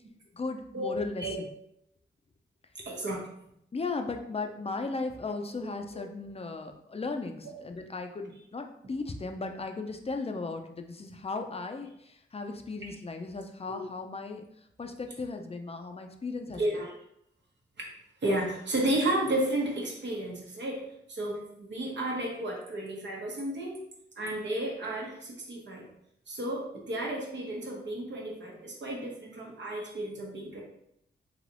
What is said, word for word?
good moral lesson. Yeah, but but my life also has certain uh, learnings that I could not teach them, but I could just tell them about it. That this is how I have experienced life. This is how how my perspective has been, ma- how my experience has been. Yeah. Yeah. So they have different experiences, right? So we are like what, twenty-five or something, and they are sixty-five. So their experience of being twenty-five is quite different from our experience of being twenty.